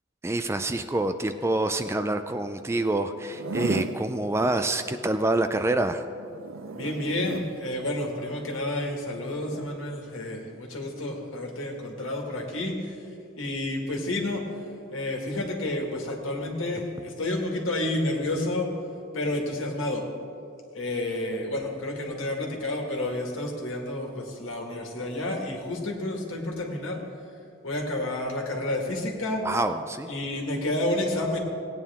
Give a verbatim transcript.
Hey Francisco, tiempo sin hablar contigo. Eh, ¿cómo vas? ¿Qué tal va la carrera? Bien, bien. Eh, bueno, primero que nada, eh, saludos, Emanuel. Eh, mucho gusto haberte encontrado por aquí. Y pues sí, no. Eh, fíjate que pues actualmente estoy un poquito ahí nervioso, pero entusiasmado. Eh, bueno, creo que no te había platicado, pero había estado estudiando pues la universidad ya y justo y pues, estoy por terminar. Voy a acabar la carrera de física Wow, sí. y me queda un examen.